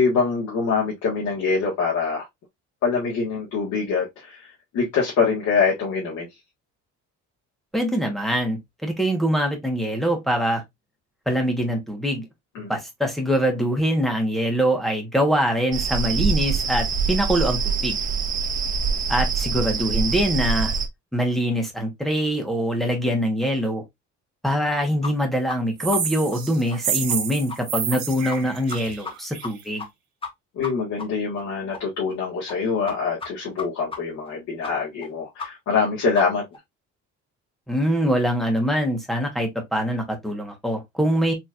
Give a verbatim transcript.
Ibang gumamit kami ng yelo para palamigin yung tubig at ligtas pa rin kaya itong inumin? Puwede naman. Puwede kayong gumamit ng yelo para palamigin ng tubig. Hmm. Basta siguraduhin na ang yelo ay gawa rin sa malinis at pinakulo ang tubig. At siguraduhin din na malinis ang tray o lalagyan ng yelo para hindi madala ang mikrobyo o dumi sa inumin kapag natunaw na ang yelo sa tubig. Uy, maganda yung mga natutunan ko sa iyo, ah, at susubukan ko yung mga ibinahagi mo. Maraming salamat. Hmm, walang anuman. Sana kahit papaano nakatulong ako. Kung may